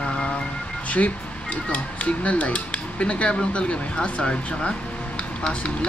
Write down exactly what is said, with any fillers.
uh, shape ito, signal light. Pinagkaiba lang talaga, may hazard tsaka passing